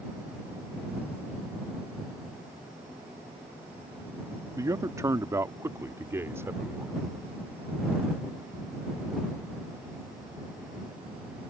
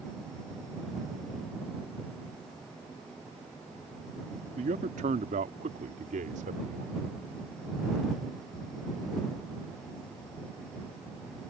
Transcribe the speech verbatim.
The other turned about quickly to gaze heavenward.